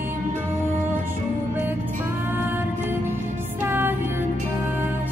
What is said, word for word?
Zimno żółbek twardy staje na